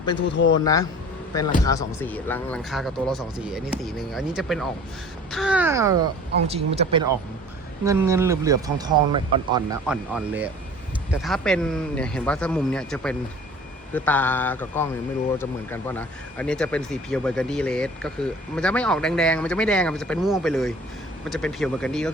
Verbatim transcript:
เป็นทูโทนนะเป็นหลังคาสองสีหลังหลังคากับตัวเราสองสีอันนี้สีหนึ่งอันนี้จะเป็นออกถ้าเอาจริงมันจะเป็นออกเงินเงินเหลือบเหลือบทองทองอ่อนๆนะอ่อนๆเลยแต่ถ้าเป็นเนี่ยเห็นว่าจะมุมเนี่ยจะเป็นคือตากับกล้องเนี่ยไม่รู้จะเหมือนกันป่ะนะอันนี้จะเป็นสีเพียวเบอร์กันดี้เลดก็คือมันจะไม่ออกแดงๆมันจะไม่แดงมันจะเป็นม่วงไปเลยมันจะเป็นเพียวเบอร์กันดี้